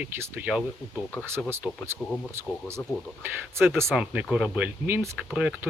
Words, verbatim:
які стояли у доках Севастопольського морського заводу. Це десантний корабель «Мінськ» проєкту